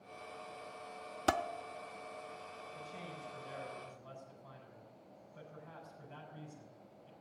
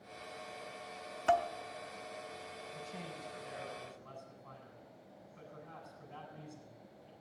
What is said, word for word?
The change for Darrow was less definable, but perhaps for that reason,